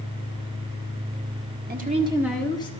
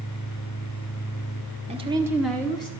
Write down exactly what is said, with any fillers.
Entering into my rooms.